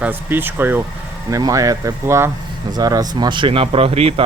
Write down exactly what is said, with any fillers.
з пічкою, немає тепла. Зараз машина прогріта.